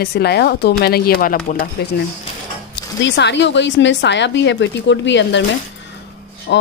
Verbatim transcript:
सिलाया तो मैंने ये वाला बोला बेचने। तो ये साड़ी हो गई, इसमें साया भी है, पेटीकोट भी है अंदर में।